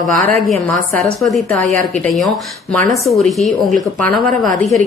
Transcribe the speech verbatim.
வாராகி அம்மா சரஸ்வதி தாயார் கிட்டையும் மனசு உருகி உங்களுக்கு பணவரவு அதிகரிக்க